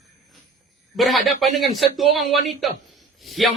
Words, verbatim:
berhadapan dengan satu orang wanita yang